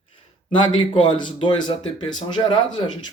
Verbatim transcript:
Na glicólise, dois A T P são gerados e a gente